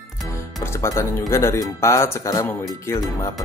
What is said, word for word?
Percepatannya juga dari empat sekarang memiliki lima per